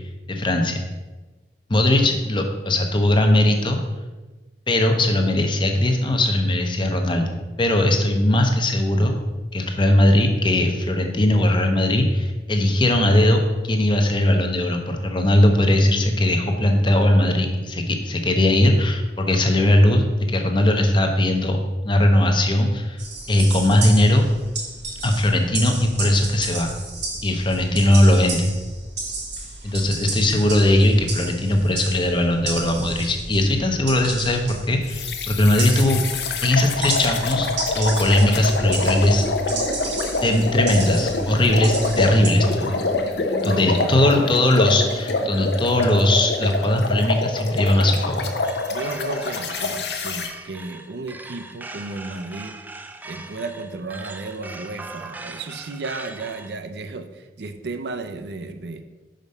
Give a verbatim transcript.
de Francia. Modric lo, o sea, tuvo gran mérito, pero se lo merecía Griezmann o se lo merecía Ronaldo. Pero estoy más que seguro que el Real Madrid, que Florentino o el Real Madrid eligieron a dedo quién iba a ser el Balón de Oro, porque Ronaldo podría decirse que dejó plantado al Madrid, se, se quería ir porque salió a la luz de que Ronaldo le estaba pidiendo una renovación eh, con más dinero a Florentino y por eso es que se va y Florentino no lo vende. Entonces estoy seguro de ello y que Florentino por eso le da el Balón de Oro a Modric. Y estoy tan seguro de eso, ¿sabes por qué? Porque el Madrid tuvo, en esas tres Champions, tuvo polémicas arbitrales tremendas, horribles, terribles, donde todo, todos los, donde todos los las jugadas polémicas siempre iban a su favor. Que un equipo como el Madrid pueda controlar a dedo a la UEFA, eso sí ya, ya, ya, ya, ya es tema de, de, de